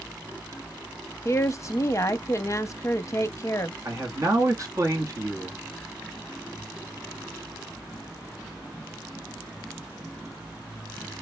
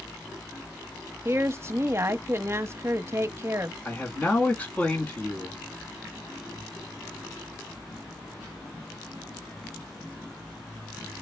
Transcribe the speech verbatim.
Appears to me I couldn't ask her to take care of... I have now explained to you.